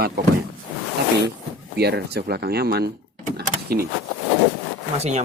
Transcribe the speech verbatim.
pokoknya. Tapi biar jok belakang nyaman, nah gini masih nyaman.